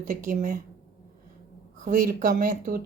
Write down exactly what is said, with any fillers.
такими хвильками тут.